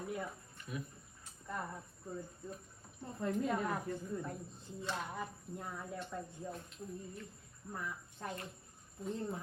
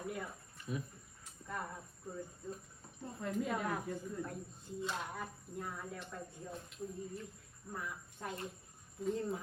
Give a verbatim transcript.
เรียกกาเกิดอยู่เมื่อไฟเมียเนี่ยจะขึ้นเป็นเสียหญ้าแล้วก็เขียวปุ๋ยหมากใส่ปุ๋ยหมาก